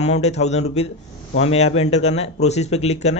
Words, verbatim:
Amount है thousand rupees, तो हमें यहाँ पे एंटर करना है, प्रोसेस पे क्लिक करना है।